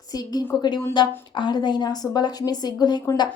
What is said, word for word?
సిగ్గు ఇంకొకటి ఉందా? ఆడదైనా సుబ్బలక్ష్మి సిగ్గు లేకుండా